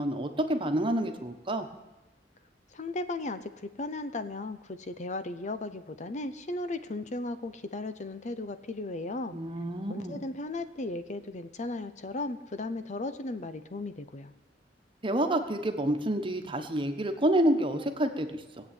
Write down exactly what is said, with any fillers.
어떻게 반응하는 게 좋을까? 상대방이 아직 불편해한다면 굳이 대화를 이어가기보다는 신호를 존중하고 기다려주는 태도가 필요해요. 언제든 음, 편할 때 얘기해도 괜찮아요처럼 부담을 덜어주는 말이 도움이 되고요. 대화가 길게 멈춘 뒤 다시 얘기를 꺼내는 게 어색할 때도 있어.